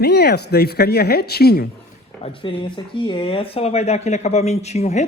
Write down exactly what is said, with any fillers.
nem essa, daí ficaria retinho. A diferença é que essa ela vai dar aquele acabamentinho reto.